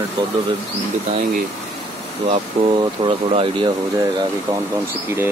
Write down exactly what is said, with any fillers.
पौधों पे बिताएंगे तो आपको थोड़ा थोड़ा आइडिया हो जाएगा कि कौन कौन से कीड़े